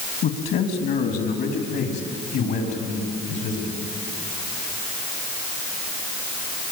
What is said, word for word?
With tense nerves and a rigid face, he went to meet his visitor.